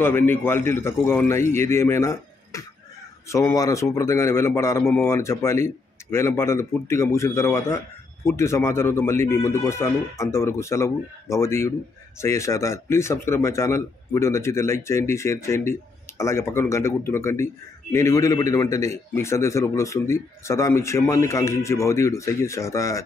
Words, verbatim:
అవన్నీ క్వాలిటీలు తక్కువగా ఉన్నాయి. ఏది ఏమైనా సోమవారం శుభప్రదంగానే వేలంపాట ఆరంభమని చెప్పాలి. వేలంపాట పూర్తిగా ముగిసిన తర్వాత పూర్తి సమాచారంతో మళ్ళీ మీ ముందుకు వస్తాను. అంతవరకు సెలవు. భవదీయుడు Syed షాదాద్. Please subscribe my channel. Video నచ్చితే లైక్ చేయండి, షేర్ చేయండి. అలాగే పక్కన గంట గుర్తు నొక్కండి. నేను వీడియోలో పెట్టిన వెంటనే మీకు సందేశం రూపంలో వస్తుంది. సదా మీ క్షేమాన్ని కాంక్షించే భవదీయుడు సయ్యద్ షాదాద్.